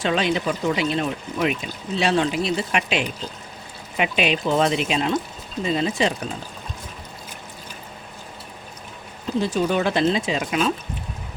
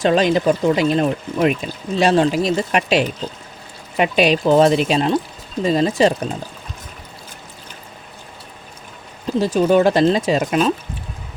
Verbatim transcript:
ഉള്ള ഇതിൻ്റെ പുറത്തൂടെ ഇങ്ങനെ ഒഴിക്കണം. ഇല്ലയെന്നുണ്ടെങ്കിൽ ഇത് കട്ടയായി പോകും. കട്ടയായി പോവാതിരിക്കാനാണ് ഇതിങ്ങനെ ചേർക്കുന്നത്. ഇത് ചൂടോടെ തന്നെ ചേർക്കണം.